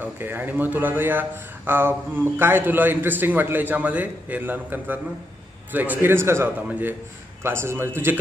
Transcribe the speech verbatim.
Okay. आणि मग तुला आता या काय तुला इंटरेस्टिंग वाटलं याच्यामध्ये हे लर्न करताना? तुझा एक्सपिरियन्स कसा होता म्हणजे क्लासेसमध्ये तुझे